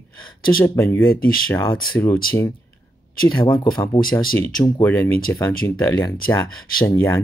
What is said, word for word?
这是本月第十二次入侵。据台湾国防部消息，中国人民解放军的两架沈阳